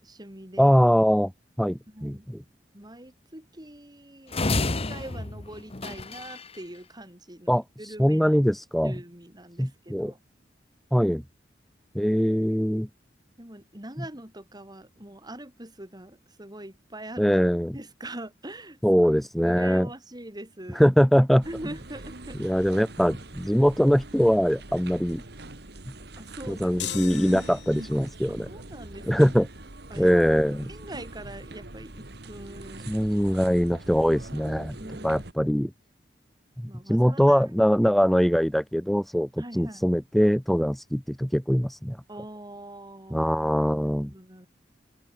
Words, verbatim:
趣味あで、あ、はい、はい、はい。毎月いっかいは登りたいなっていう感じのあ、緩めのそんなにですか。趣味なんですけど、そうはい。えー、でも長野とかはもうアルプスがすごいいっぱいあえるじゃないでえ、すか。すそうですごい羨ね。ましいです。いや、でもやっぱ地元の人はあんまりあ、そうなん登山好きいなかったりしますけどね。そうなんですか。あ、えじゃあえ、県外からやっぱり行くんです県か？外の人が多いですね。とか、やっぱり、まあ、地わざわざ、元はな長野以外だけど、そう、こっちにはいはい。勤めて登山好きって人結構いますね、やっぱ。ああ、なるああ、ほどな。